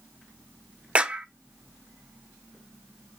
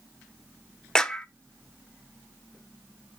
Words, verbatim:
(no speech)